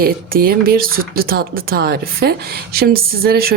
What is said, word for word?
ettiğim bir sütlü tatlı tarifi. Şimdi sizlere şöyle